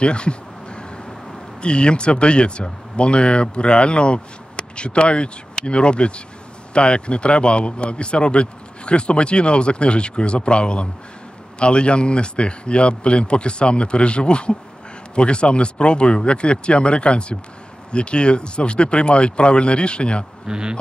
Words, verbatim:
І їм це вдається. Вони реально читають і не роблять так, як не треба, і все роблять хрестоматійно за книжечкою, за правилами. Але я не з тих. Я, блін, поки сам не переживу, поки сам не спробую, як, як ті американці, які завжди приймають правильне рішення, угу.